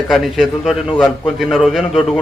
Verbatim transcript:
కానీ చేతులతోటి నువ్వు కలుపుకొని తిన్న రోజే నువ్వు దొడ్డు